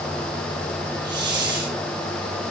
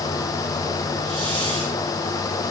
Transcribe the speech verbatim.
(no speech)